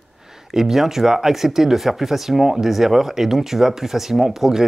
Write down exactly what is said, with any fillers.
eh bien tu vas accepter de faire plus facilement des erreurs et donc tu vas plus facilement progresser.